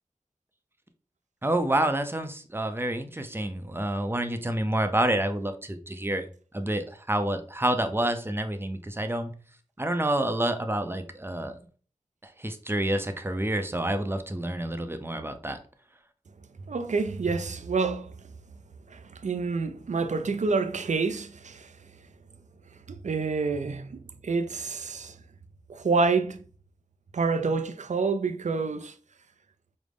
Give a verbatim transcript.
Oh wow, that sounds uh, very interesting. Uh, why don't you tell me more about it? I would love to, to hear a bit how what how that was and everything because I don't I don't know a lot about like uh history as a career, so I would love to learn a little bit more about that. Okay, yes. Well, in my particular case, uh, it's quite paradoxical because